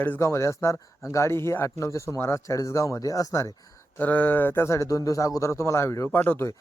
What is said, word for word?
चाळीसगावमध्ये असणार आणि गाडी ही आठ नऊच्या सुमारास चाळीसगावमध्ये असणार आहे। तर त्यासाठी दोन दिवस अगोदर तुम्हाला हा व्हिडिओ पाठवतोय।